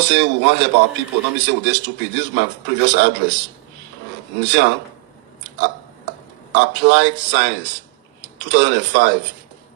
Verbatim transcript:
say we want to help our people. Don't be say they're stupid. This is my previous address. You see, huh? Applied Science, two thousand five.